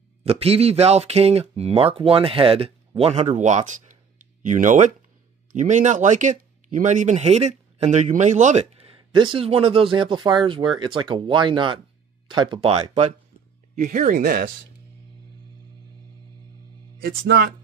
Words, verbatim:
The P V Valve King Mark one head, one hundred watts. You know it. You may not like it. You might even hate it. And you may love it. This is one of those amplifiers where it's like a why not type of buy. But you're hearing this. It's not